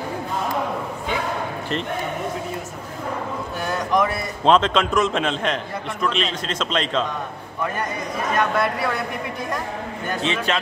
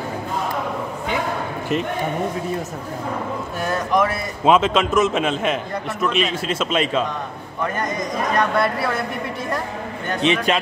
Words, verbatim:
ठीक वो वीडियो सब और वहाँ पे कंट्रोल पैनल है टोटल इलेक्ट्रिसिटी सप्लाई का और यहाँ यहाँ बैटरी और एम पी पी टी है ये चार